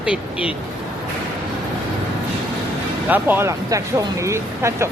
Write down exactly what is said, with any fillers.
ติดอีกแล้วพอหลังจากช่วงนี้ถ้าจบ